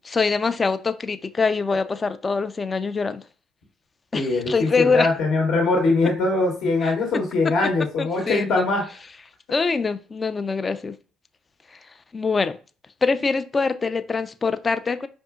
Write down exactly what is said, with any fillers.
soy demasiado autocrítica y voy a pasar todos los cien años llorando. Sí, es Estoy difícil, ¿verdad? segura. Tener un remordimiento, cien años son cien años, son Sí, ochenta no. más. Uy, no, no, no, no, gracias. Bueno, ¿prefieres poder teletransportarte a